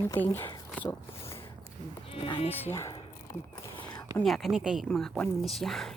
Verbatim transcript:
Ting. So, nani siya. Unya kani kay mga kuan man siya.